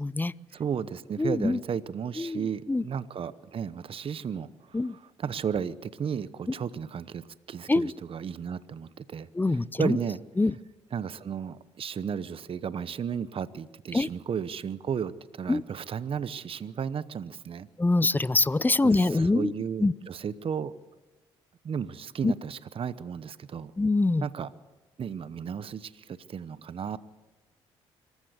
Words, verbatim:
もうね。そうですね、フェアであうんうん。りたいと思うし、うん。なんかね、私自身も、うん。なんか将来的にこううん。長期の関係をつ築けるええ。人がいいなって思ってて、やっうん、もちぱりね、ろんです。うん。なんかその一緒になる女性が毎週のようにパーティー行ってて、一緒え。に行こうよ一緒に行こうよって言ったら、やっうん。ぱり負担になるし、心配になっちゃうんですね。うん、それはそうでしょま、うね。うん。そういううん。女性と、ね、もう好きにうん。なったら仕方ないと思うんですけど、うーん。なんか、ね、今見直す時期が来てるのかな